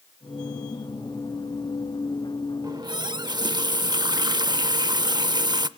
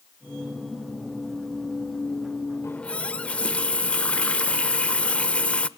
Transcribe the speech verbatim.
(no speech)